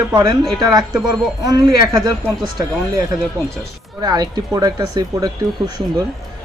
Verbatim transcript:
পারেন। এটা রাখতে পারবো অনলি এক হাজার পঞ্চাশ টাকা, অনলি এক হাজার পঞ্চাশ। পরে আরেকটি প্রোডাক্ট আছে, এই প্রোডাক্টটিও খুব সুন্দর।